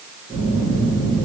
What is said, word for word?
(no speech)